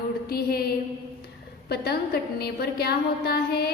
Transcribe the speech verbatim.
उड़ती है। पतंग कटने पर क्या होता है?